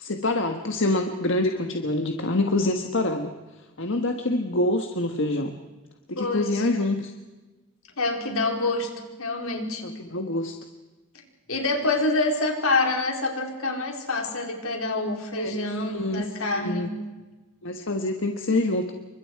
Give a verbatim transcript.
separado, por ser uma grande quantidade de carne, cozinha separado. Aí não dá aquele gosto no feijão. Tem que Pois, cozinhar junto. é o que dá o gosto, É o realmente. que dá o gosto. E depois às vezes separa, né? Só pra ficar mais fácil ali pegar o É, feijão sim, da carne. sim. Mas fazer tem que ser junto.